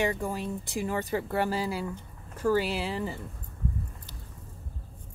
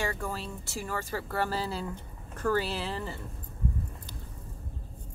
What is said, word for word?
They're going to Northrop Grumman and Corinne and